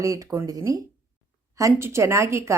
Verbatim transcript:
ಇಟ್ಕೊಂಡಿದ್ದೀನಿ. ಹಂಚು ಚೆನ್ನಾಗಿ